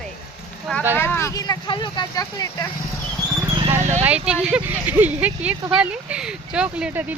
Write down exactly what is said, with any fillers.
बाबा ना खालो का चॉकलेट खालो भाई एक एक वाली चॉकलेट